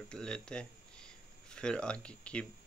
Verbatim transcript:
लेते हैं, फिर आगे की